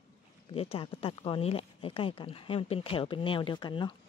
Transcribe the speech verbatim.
ยายจ๋าก็ตัดกอนี้แหละใกล้ๆกันให้มันเป็นแถวเป็นแนวเดียวกันเนาะ